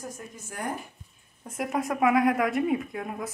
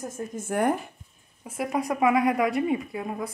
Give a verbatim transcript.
Se você quiser, você passa pano ao redor de mim, porque eu não vou